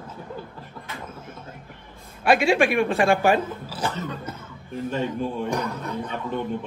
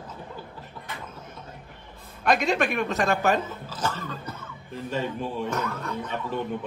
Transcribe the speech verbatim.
Ay, ganyan ba kayo sarapan? Yung live mo, yun. Yung upload mo pa.